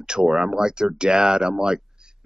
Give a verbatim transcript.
tour. I'm like their dad. I'm like,